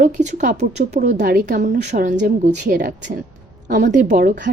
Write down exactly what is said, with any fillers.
আরও কিছু কাপড় চোপড় ও দাড়ি কামানোর সরঞ্জাম গুছিয়ে রাখছেন। আমাদের বড়